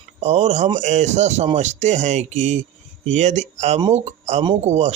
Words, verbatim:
और हम ऐसा समझते हैं कि यदि अमुक अमुक वस्तु